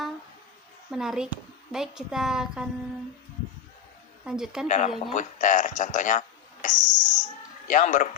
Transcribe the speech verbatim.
menarik. Baik, kita akan lanjutkan dalam videonya. Komputer, contohnya yang ber